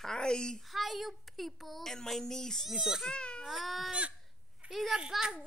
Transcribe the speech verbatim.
Hi. Hi, you people. And my niece, Miss Hi. He's a bug.